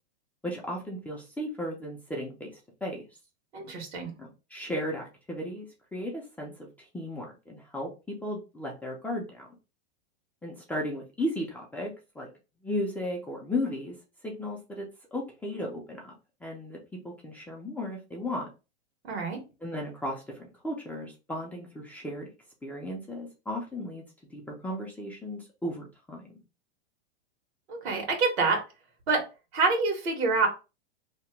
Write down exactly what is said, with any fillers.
which often feels safer than sitting face to face. Interesting. Now, shared activities create a sense of teamwork and help people let their guard down. And starting with easy topics like music or movies signals that it's okay to open up and that people can share more if they want. All right. And then across different cultures, bonding through shared experiences often leads to deeper conversations over time. Okay, I get that. But how do you figure out